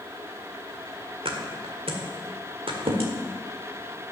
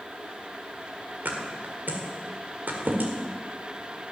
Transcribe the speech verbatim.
(no speech)